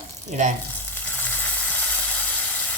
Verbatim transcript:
ഇടാൻ.